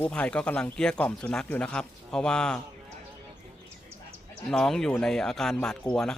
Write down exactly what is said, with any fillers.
กู้ภัยก็กำลังเกลี้ยกล่อมสุนัขอยู่นะครับเพราะว่าน้องอยู่ในอาการบาดกลัวนะครับ